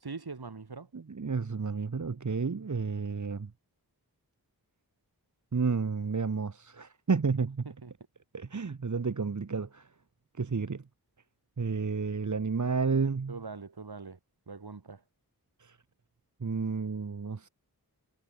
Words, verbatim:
Sí, sí es mamífero. Es un mamífero, ok. Eh, mm, veamos. Bastante complicado. ¿Qué seguiría? Eh, el animal. Tú dale, tú dale, pregunta. mm, no sé.